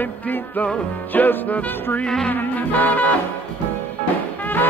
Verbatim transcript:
nineteenth on Chestnut Street.